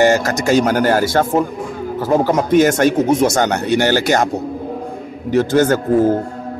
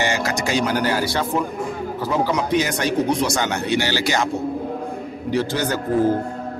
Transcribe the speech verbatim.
eh, katika hii maneno ya reshuffle, kwa sababu kama P S haikuguzwa sana inaelekea hapo, ndio tuweze ku